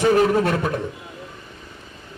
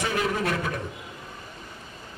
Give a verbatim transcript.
പുറപ്പെട്ടത്.